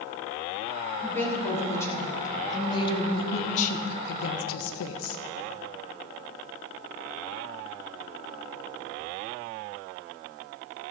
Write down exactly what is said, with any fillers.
He bent over the child and laid her weeping cheek against his face.